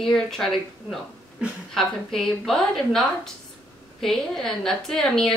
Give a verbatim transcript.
Here, try to, you know, have him pay, but if not, just pay it and that's it. I mean,